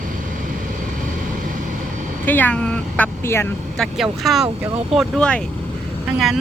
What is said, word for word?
ที่ยังปรับเปลี่ยนจากเกี่ยวข้าวเกี่ยวกับข้าวโพดด้วยถ้างั้น